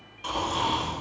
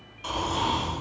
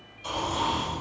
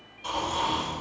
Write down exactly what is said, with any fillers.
(no speech)